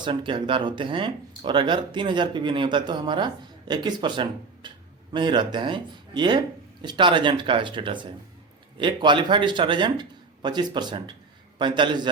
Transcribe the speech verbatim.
Percent के हकदार होते हैं और अगर तीन हज़ार पी वी नहीं होता तो हमारा इक्कीस परसेंट में ही रहते हैं। ये स्टार एजेंट का स्टेटस है। एक क्वालिफाइड स्टार एजेंट पच्चीस परसेंट पैंतालीस